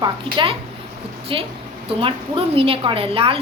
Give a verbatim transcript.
পাখিটা হচ্ছে তোমার পুরো মিনে করে লাল